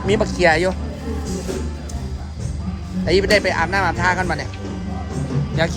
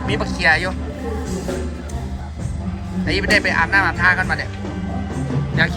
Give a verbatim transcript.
มีบักเขียอยู่ไอ้ยี่ไม่ได้ไปอาบน้ำอาบท่ากันมาเนี่ย